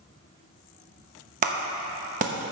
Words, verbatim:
(no speech)